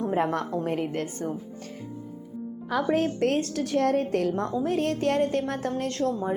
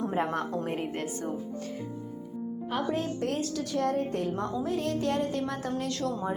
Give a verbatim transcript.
મમરામાં ઉમેરી દેશું. આપણે પેસ્ટ જ્યારે તેલમાં ઉમેરીએ ત્યારે તેમાં તમને જો